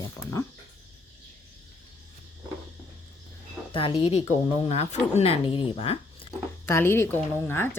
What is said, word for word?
ပေါ့နော်ဒါလေးတွေအကုန်လုံးက fruit နံလေးတွေပါဒါလေးတွေအကုန်လုံးက